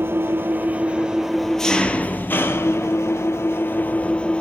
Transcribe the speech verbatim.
(no speech)